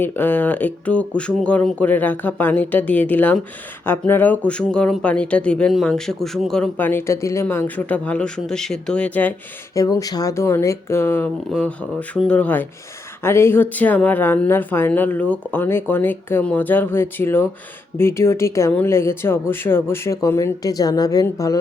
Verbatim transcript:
একটু কুসুম গরম করে রাখা পানিটা দিয়ে দিলাম। আপনারাও কুসুম গরম পানিটা দিবেন। মাংসে কুসুম গরম পানিটা দিলে মাংসটা ভালো সুন্দর সেদ্ধ হয়ে যায় এবং স্বাদও অনেক সুন্দর হয়। আর এই হচ্ছে আমার রান্নার ফাইনাল লুক। অনেক অনেক মজার হয়েছিল। ভিডিওটি কেমন লেগেছে অবশ্যই অবশ্যই কমেন্টে জানাবেন। ভালো